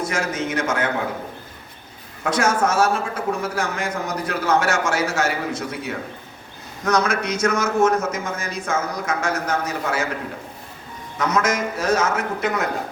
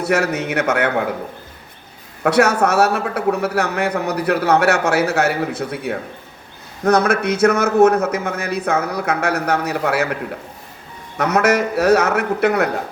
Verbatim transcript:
നീ ഇങ്ങനെ പറയാൻ പാടുള്ളൂ. പക്ഷെ ആ സാധാരണപ്പെട്ട കുടുംബത്തിലെ അമ്മയെ സംബന്ധിച്ചിടത്തോളം അവരാ പറയുന്ന കാര്യങ്ങൾ വിശ്വസിക്കുകയാണ്. ഇന്ന് നമ്മുടെ ടീച്ചർമാർക്ക് പോലും സത്യം പറഞ്ഞാൽ ഈ സാധനങ്ങൾ കണ്ടാൽ എന്താണെന്ന് ചിലപ്പോൾ അറിയാൻ പറ്റില്ല. നമ്മുടെ ആരുടെയും കുറ്റങ്ങളല്ല.